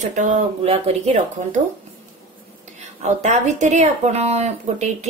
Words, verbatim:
छोट गुला करके रखंतु आ ता भितरे आपण गोटे